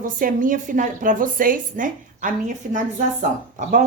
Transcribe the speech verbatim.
você é minha final... para vocês, né? A minha finalização, tá bom?